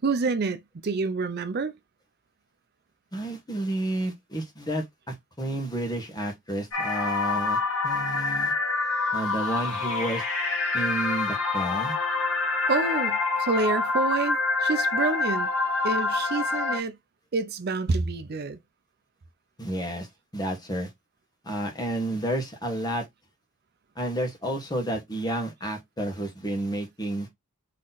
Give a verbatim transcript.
Who's in it? Do you remember? I believe is that acclaimed British actress, uh, hmm, uh, the one who was in The Crown. Oh, Claire Foy. She's brilliant. If she's in it, it's bound to be good. Yes, that's her. Uh, and there's a lot, and there's also that young actor who's been making